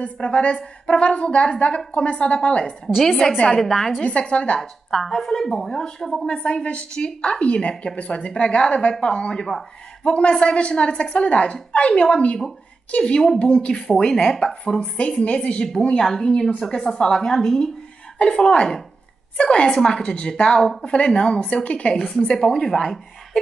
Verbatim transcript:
para várias, para vários lugares da, começar a dar palestra. De e sexualidade? Ideia, de sexualidade. Tá. Aí eu falei, bom, eu acho que eu vou começar a investir aí, né? Porque a pessoa é desempregada, vai pra onde? Vou começar a investir na área de sexualidade. Aí meu amigo, que viu o boom que foi, né? Foram seis meses de boom em Aline, não sei o que, só falava em Aline. Aí ele falou, olha, você conhece o marketing digital? Eu falei, não, não sei o que, que é isso, não sei pra onde vai.